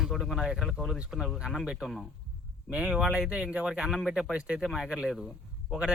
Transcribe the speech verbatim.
తోటి ఇంకో నాలుగు ఎకరాలు కౌలు తీసుకుని అన్నం పెట్టి ఉన్నాం మేము. ఇవాళ అయితే ఇంకెవరికి అన్నం పెట్టే పరిస్థితి అయితే మా దగ్గర లేదు. ఒక